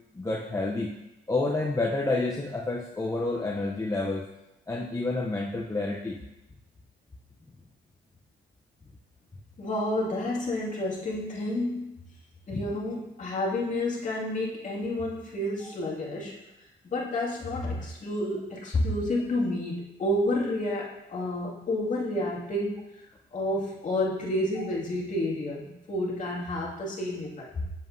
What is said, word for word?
gut healthy. Over time, better digestion affects overall energy levels and even a mental clarity. Wow, that's an interesting thing. You know, happiness can make anyone feel sluggish, but that's not exclu- exclusive to meat. Overrea- uh, overreacting of or crazy vegetarian food can have the same effect.